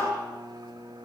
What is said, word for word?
(no speech)